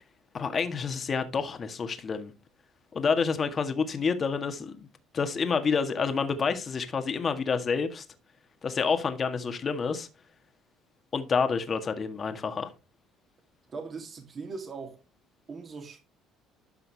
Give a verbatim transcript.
Aber eigentlich ist es ja doch nicht so schlimm. Und dadurch, dass man quasi routiniert darin ist, dass immer wieder, also man beweist es sich quasi immer wieder selbst, dass der Aufwand gar nicht so schlimm ist. Und dadurch wird es halt eben einfacher. Ich glaube, Disziplin ist auch umso